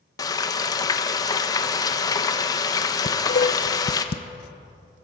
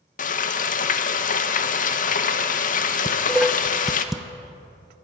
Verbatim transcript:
(no speech)